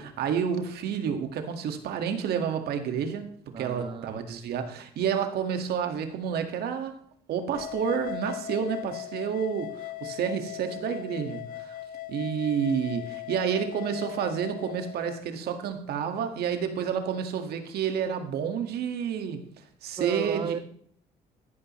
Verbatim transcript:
Aí o filho, o que acontecia? Os parentes levavam pra igreja, porque ela Ah, tava desviada, e ela começou a ver que o moleque era o pastor, nasceu, né, pra ser o, o C R sete da igreja. E, e aí ele começou a fazer, no começo parece que ele só cantava, e aí depois ela começou a ver que ele era bom de ser, ah, de